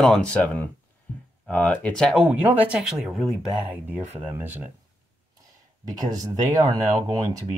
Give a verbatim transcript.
on seven. Uh, it's at, oh, you know, that's actually a really bad idea for them, isn't it? Because they are now going to be